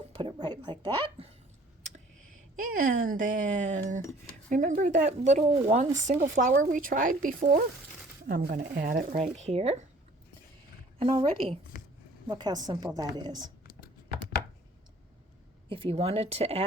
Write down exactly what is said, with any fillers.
Put it right like that. And then remember that little one single flower we tried before? I'm going to add it right here. And already, look how simple that is. If you wanted to add